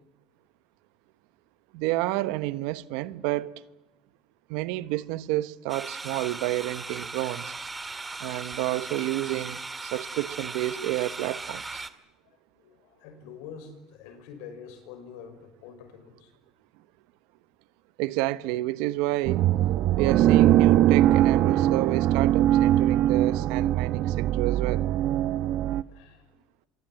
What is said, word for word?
They are an investment, but many businesses start small by renting drones and also using subscription based A I platforms. That lowers the entry barriers for new entre- entrepreneurs. Exactly, which is why we are seeing new tech enabled survey startups entering the sand mining sector as well.